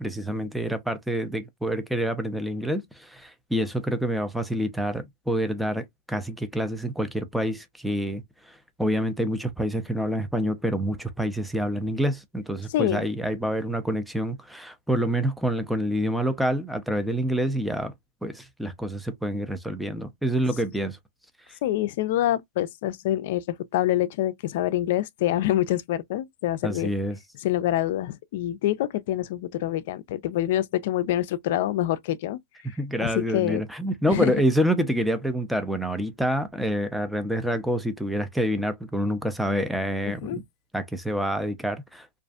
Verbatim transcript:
precisamente era parte de, de poder querer aprender el inglés y eso creo que me va a facilitar poder dar casi que clases en cualquier país que obviamente hay muchos países que no hablan español, pero muchos países sí hablan inglés. Entonces, pues Sí, ahí, ahí va a haber una conexión, por lo menos con, el- con el idioma local a través del inglés y ya, pues las cosas se pueden ir resolviendo. Eso es lo que pienso. sí, sin duda, pues es in- irrefutable el hecho de que saber inglés te abre muchas puertas, te va a Así servir es. sin lugar a dudas. Y te digo que tienes un futuro brillante. Tipo, yo de hecho muy bien estructurado, mejor que yo. Así Gracias, que, mira. No, pero eso es lo que te quería preguntar. Bueno, ahorita, eh, a grandes rasgos, si tuvieras que adivinar, porque uno nunca sabe eh, ujú. a qué se va a dedicar,